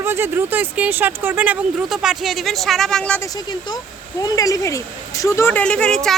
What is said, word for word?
যে দ্রুত স্ক্রিনশট করবেন এবং দ্রুত পাঠিয়ে দিবেন। সারা বাংলাদেশে কিন্তু হোম ডেলিভারি, শুধু ডেলিভারি চার্জ